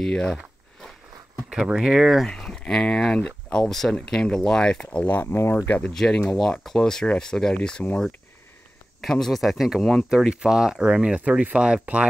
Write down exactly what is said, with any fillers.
the uh, cover here, and all of a sudden it came to life a lot more. Got the jetting a lot closer. I've still got to do some work. Comes with, I think, a one thirty-five, or I mean a thirty-five pilot.